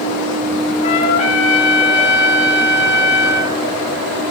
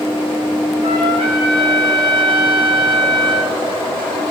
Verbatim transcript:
(no speech)